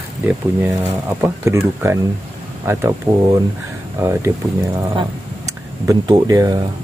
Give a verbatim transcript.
dia punya apa kedudukan ataupun uh, dia punya bentuk dia